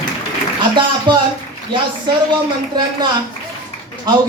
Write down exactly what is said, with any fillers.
आता आपण या सर्व मंत्र्यांना